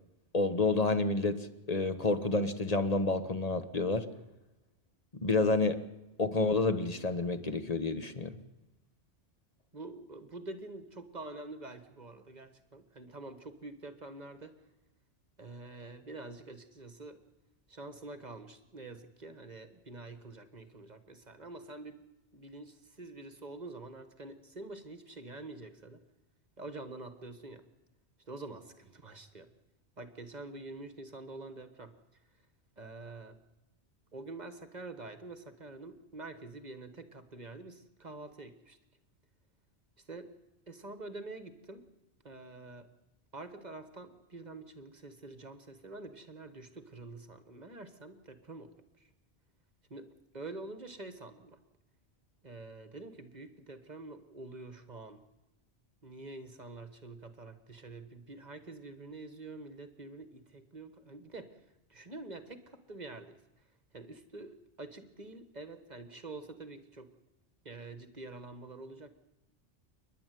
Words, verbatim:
Oldu oldu hani millet e, korkudan işte camdan balkondan atlıyorlar. Biraz hani o konuda da bilinçlendirmek gerekiyor diye düşünüyorum. Bu bu dediğin çok daha önemli belki bu arada gerçekten. Hani tamam çok büyük depremlerde eee, birazcık açıkçası şansına kalmış ne yazık ki. Hani bina yıkılacak mı yıkılmayacak vesaire. Ama sen bir bilinçsiz birisi olduğun zaman artık hani senin başına hiçbir şey gelmeyecekse de ya o camdan atlıyorsun ya. İşte o zaman sıkıntı başlıyor. Bak geçen bu yirmi üç Nisan'da olan deprem. Eee, O gün ben Sakarya'daydım ve Sakarya'nın merkezi bir yerine tek katlı bir yerde biz kahvaltıya gitmiştik. İşte hesabı ödemeye gittim. Ee, Arka taraftan birden bir çığlık sesleri, cam sesleri. Ben de bir şeyler düştü, kırıldı sandım. Meğersem deprem oluyormuş. Şimdi öyle olunca şey sandım ben. Ee, dedim ki büyük bir deprem mi oluyor şu an? Niye insanlar çığlık atarak dışarı, bir, bir- herkes birbirini eziyor, millet birbirini itekliyor. Yani bir de düşünüyorum ya tek katlı bir yerdeyiz. Yani üstü açık değil, evet. Yani bir şey olsa tabii ki çok e, ciddi yaralanmalar olacak.